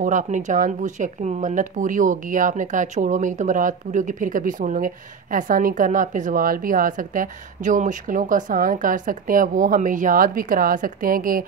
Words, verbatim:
और आपने जानबूझ के आपकी मन्नत पूरी होगी, आपने कहा छोड़ो मेरी तो मुराद पूरी होगी फिर कभी सुन लूँगे, ऐसा नहीं करना। आप पे ज़वाल भी आ सकता है। जो मुश्किलों को आसान कर सकते हैं वो हमें याद भी करा सकते हैं कि